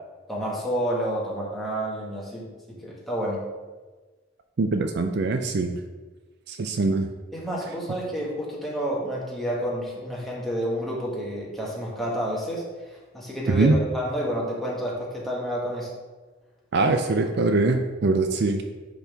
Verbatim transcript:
tomar solo, tomar con alguien y así. Así que está bueno. Interesante, ¿eh? Sí. Sí, suena. Es más, vos sabés que justo tengo una actividad con una gente de un grupo que, que hacemos cata a veces, así que te voy a ir Ujú. dejando y bueno, te cuento después qué tal me va con eso. Ah, estaría padre, ¿eh? La verdad, sí.